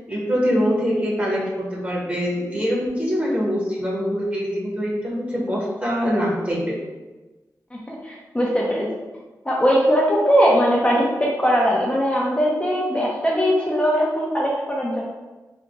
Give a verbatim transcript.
এ প্রতি রো থেকে কালেক্ট করতে পারবেন। এরকম কি যেন একটা বলছিল আমি ভুলে গেছি। কিন্তু এটা হচ্ছে বস্তা লাভ টাইপের। বুঝতে পেরেছি। তা ওই খেলাটাতে মানে পার্টিসিপেট করার আগে মানে আমাদের যে ব্যাচটা দিয়েছিল এরকম কালেক্ট করার জন্য